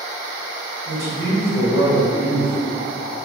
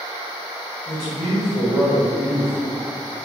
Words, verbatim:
It's a beautiful road, beautiful.